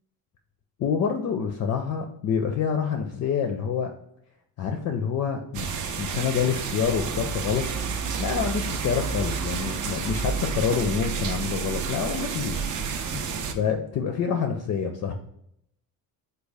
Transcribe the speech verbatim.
وبرضه بصراحة بيبقى فيها راحة نفسية، اللي هو عارفة اللي هو مش أنا جالي اختيار واخترت غلط. لا أنا ما عنديش اختيارات خالص، يعني م- مش حتى قراره ممكن عنده غلط، لا هو عندي. فتبقى في راحة نفسية بصراحة.